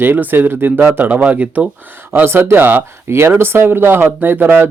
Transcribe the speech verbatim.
ಜೈಲು ಸೇರಿದ್ರಿಂದ ತಡವಾಗಿತ್ತು. ಸದ್ಯ ಎರಡು ಸಾವಿರದ ಹದಿನೈದರ